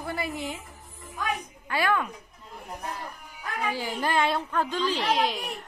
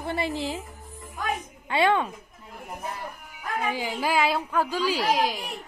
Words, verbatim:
Bên này nhỉ? Ai không? Đây, đây ai ông Phao Duli.